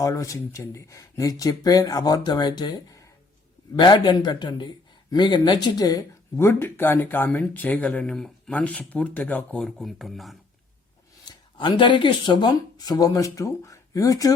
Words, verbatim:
ఆలోచించండి. నీకు చెప్పే అబద్ధమైతే బ్యాడ్ అని పెట్టండి. మీకు నచ్చితే గుడ్ కానీ కామెంట్ చేయగలని మనస్ఫూర్తిగా కోరుకుంటున్నాను. అందరికీ శుభం శుభమస్తు. యూట్యూబ్